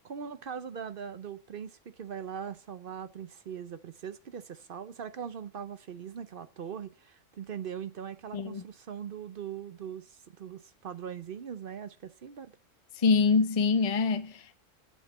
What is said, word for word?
Como no caso da, da- do príncipe que vai lá salvar a princesa. A princesa queria ser salva. Será que ela já não estava feliz naquela torre? Tu entendeu? Então é aquela Sim, construção do, do- dos, dos padrõezinhos, né? Acho que é assim, Bárbara. sim, sim, é.